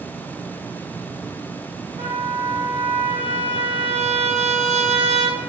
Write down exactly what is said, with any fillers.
(no speech)